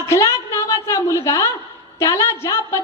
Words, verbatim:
अखलाक नावाचा मुलगा त्याला ज्या